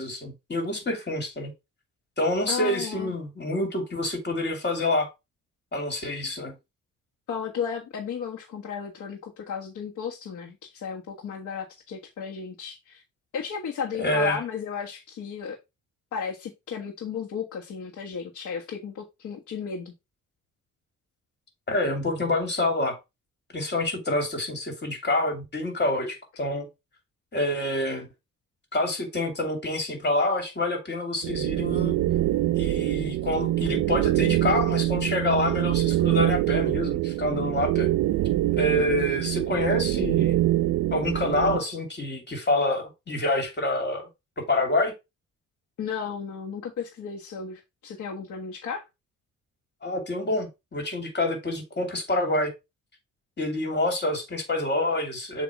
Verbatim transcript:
assim. E alguns perfumes também. Então eu não sei, assim, Ah, muito o que você poderia fazer lá, a não ser isso, né. fala que lá é é bem bom de comprar eletrônico por causa do imposto, né, que sai um pouco mais barato do que aqui pra gente. Eu tinha pensado em ir pra lá, É, mas eu acho que eh, parece que é muito muvuca, assim, muita gente, aí eu fiquei com um pouquinho de medo. é, é um pouquinho bagunçado lá. Principalmente o trânsito, assim, se você for de carro, é bem caótico. Então, eh, caso você tenha também pense em ir pra lá, eu acho que vale a pena vocês irem e quando ele pode até ir de carro, mas quando chegar lá, é melhor vocês cruzarem a pé mesmo, ficar andando lá a pé. Eh, você conhece algum canal, assim, que que fala de viagem para o Paraguai? Não, não, nunca pesquisei sobre. Você tem algum pra me indicar? Ah, tem um bom, vou te indicar depois o Compass Paraguai. Ele mostra as principais lojas,